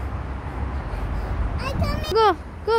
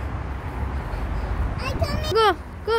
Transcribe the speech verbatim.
Go, go.